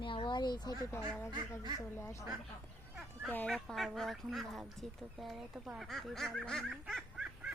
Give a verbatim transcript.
আমি আবার এই সাইডে পেয়ারা গাছের কাছে চলে আসলাম। তো পেয়ারা পারবো এখন ভাবছি, তো পেয়ারায় তো পারতেই পারলাম না।